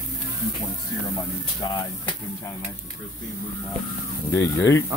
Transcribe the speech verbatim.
two point zero on each side, cooking kind of nice and crispy. Moving on. Yeah, yeah.